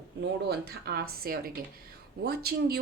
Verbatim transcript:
ನೋಡುವಂಥ ಆಸೆ ಅವರಿಗೆ. Watching you